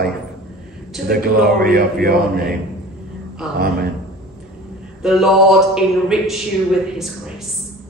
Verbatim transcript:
life, to the glory of your name. Amen. The Lord enrich you with his grace.